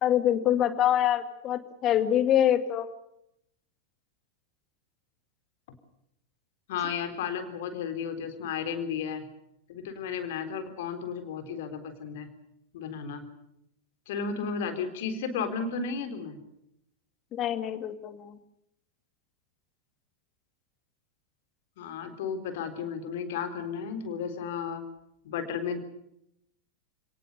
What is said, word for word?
अरे बिल्कुल बताओ यार, बहुत हेल्दी भी है ये तो। हाँ यार, पालक बहुत हेल्दी होती है, उसमें आयरन भी है। तभी तो मैंने बनाया था, और कॉर्न तो मुझे बहुत ही ज्यादा पसंद है बनाना। चलो मैं तुम्हें बताती हूँ, चीज से प्रॉब्लम तो नहीं है तुम्हें? नहीं नहीं, बिल्कुल नहीं। हाँ तो बताती हूँ मैं तुम्हें क्या करना है। थोड़ा सा बटर में